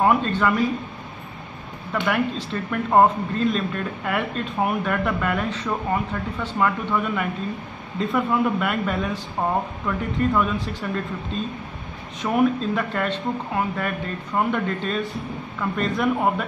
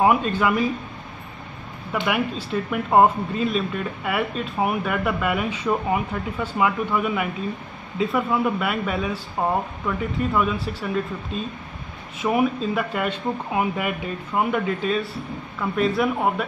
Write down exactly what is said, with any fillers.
On examining the bank statement of Green Limited, as it found that the balance show on thirty-first March two thousand nineteen differ from the bank balance of twenty-three thousand six hundred fifty shown in the cash book on that date. From the details comparison of the